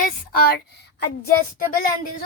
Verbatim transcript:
are adjustable and this